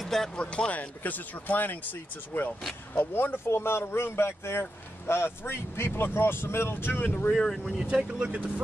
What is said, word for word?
that recline because it's reclining seats as well. A wonderful amount of room back there. Uh, three people across the middle, two in the rear, and when you take a look at the front,